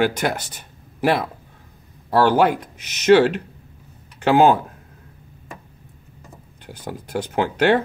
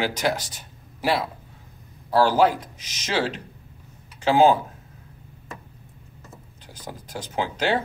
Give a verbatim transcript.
a test. Now, our light should come on. Test on the test point there.